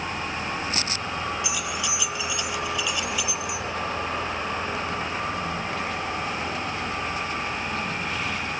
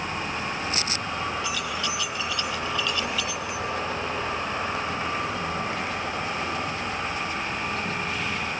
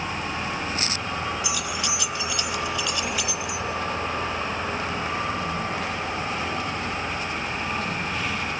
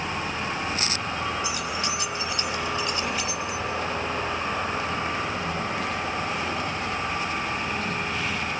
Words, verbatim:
(no speech)